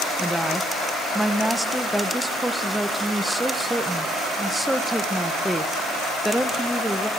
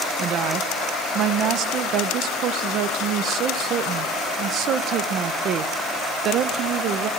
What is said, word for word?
And I, my master, thy discourses are to me so certain, and so take my faith, that unto me the